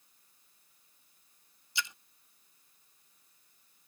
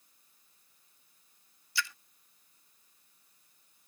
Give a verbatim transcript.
(no speech)